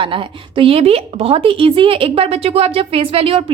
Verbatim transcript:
आना है। तो ये भी बहुत ही ईजी है। एक बार बच्चों को आप जब फेस वैल्यू और